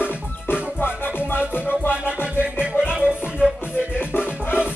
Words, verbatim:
(no speech)